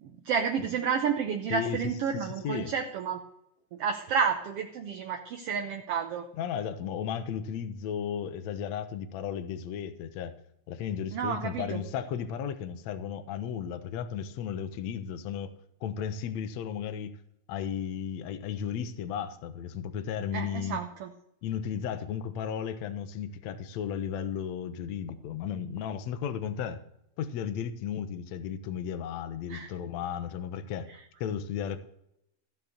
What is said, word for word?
Cioè, capito? Sembrava sempre che girassero sì, intorno sì, ad un sì, concetto, sì. ma astratto, che tu dici, ma chi se l'ha inventato? No, no, esatto, ma, ma anche l'utilizzo esagerato di parole desuete, cioè alla fine in No, giurisprudenza impari un capito? sacco di parole che non servono a nulla, perché tanto nessuno le utilizza, sono comprensibili solo magari ai, ai- ai giuristi e basta, perché sono proprio Eh, termini esatto. inutilizzati, comunque parole che hanno significati solo a livello giuridico. Ma non- no, ma sono d'accordo con te. Poi studiare diritti inutili, cioè diritto medievale, diritto romano, cioè ma perché? Perché devo studiare?